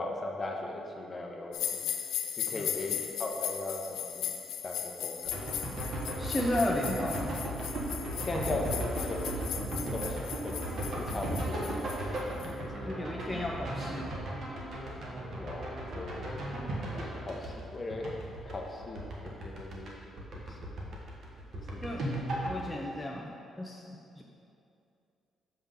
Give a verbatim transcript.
考上大学的其实蛮有优势，就可以直接靠参加什么大学活动。现在要联考，现在教育是东西差不多。是有一天要考试。有，考试为了考试，就我以前是这样，就是。